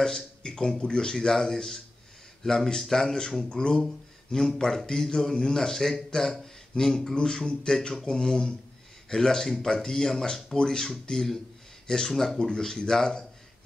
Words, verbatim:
y con curiosidades. La amistad no es un club, ni un partido, ni una secta, ni incluso un techo común. Es la simpatía más pura y sutil, es una curiosidad